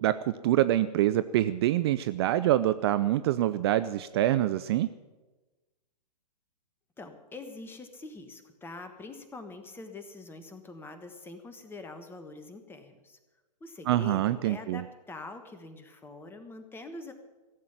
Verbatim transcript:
Da cultura da empresa perder identidade ao adotar muitas novidades externas assim? Então, existe esse risco, tá? Principalmente se as decisões são tomadas sem considerar os valores internos. O Aham, segredo é entendi. adaptar o que vem de fora, mantendo os